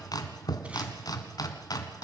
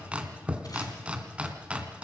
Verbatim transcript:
(no speech)